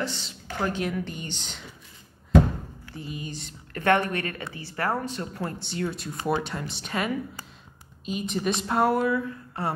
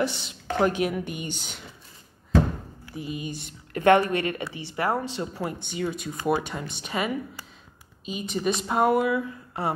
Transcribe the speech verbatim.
Let's plug in these, these evaluated at these bounds, so zero point zero two four times ten, e to this power, um,